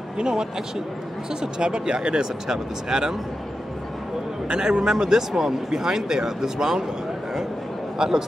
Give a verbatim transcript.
You know what, actually, is this a Talbot? Yeah, it is a Talbot, this Adam. And I remember this one behind there, this round one. Yeah? That looks